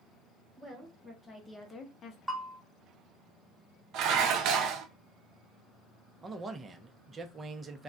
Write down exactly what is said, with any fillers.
Well, replied the other, after... On the one hand, Jeff Wayne's infatuation